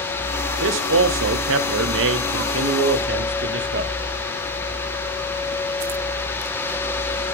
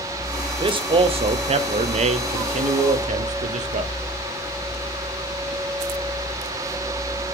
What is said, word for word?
This also Kepler made continual attempts to discover.